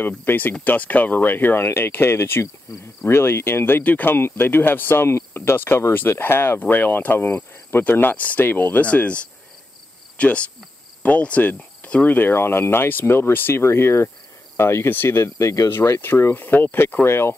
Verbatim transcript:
a basic dust cover right here on an A K that you mm-hmm. really, and they do come, they do have some dust covers that have rail on top of them, but they're not stable. This no. is just bolted through there on a nice milled receiver here. Uh, you can see that it goes right through, full pick rail.